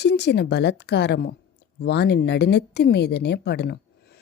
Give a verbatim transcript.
సృష్టించిన బలత్కారము వాని నడినెత్తి మీదనే పడును.